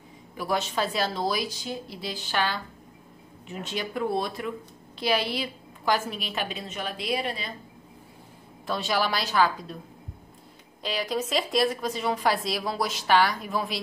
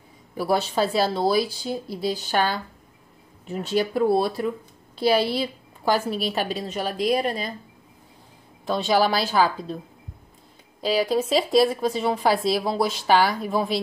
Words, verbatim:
Eu gosto de fazer à noite e deixar de um dia para o outro, que aí quase ninguém tá abrindo geladeira, né? Então gela mais rápido. É, eu tenho certeza que vocês vão fazer, vão gostar e vão vender.